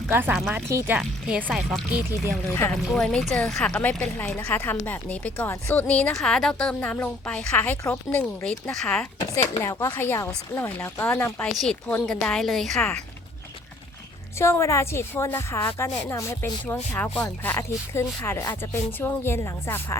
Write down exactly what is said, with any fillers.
ก็สามารถที่จะเทใส่ฟอกกี้ทีเดียวเลยหากล้วยไม่เจอค่ะก็ไม่เป็นไรนะคะทำแบบนี้ไปก่อนสูตรนี้นะคะเราเติมน้ำลงไปค่ะให้ครบหนึ่งลิตรนะคะเสร็จแล้วก็เขย่าสักหน่อยแล้วก็นำไปฉีดพ่นกันได้เลยค่ะช่วงเวลาฉีดพ่นนะคะก็แนะนำให้เป็นช่วงเช้าก่อนพระอาทิตย์ขึ้นค่ะหรืออาจจะเป็นช่วงเย็นหลังจากพระ